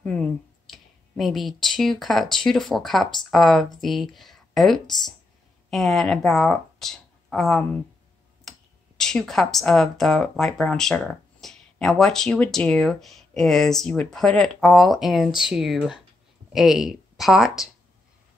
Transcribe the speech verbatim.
hmm, maybe two cup, two to four cups of the oats and about um, two cups of the light brown sugar. Now what you would do is you would put it all into a pot